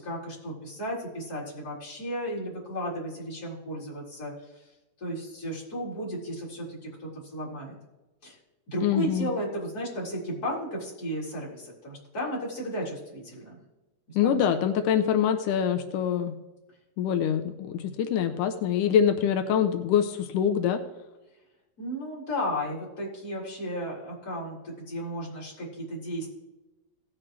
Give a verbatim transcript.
как и что писать, и писать ли вообще, или выкладывать, или чем пользоваться. То есть что будет, если все-таки кто-то взломает. Другое mm-hmm. дело, это, вот, знаешь, там всякие банковские сервисы, потому что там это всегда чувствительно. Ну да, там такая информация, что более чувствительная, опасная. Или, например, аккаунт госуслуг, да? Ну да, и вот такие вообще аккаунты, где можно ж какие-то действия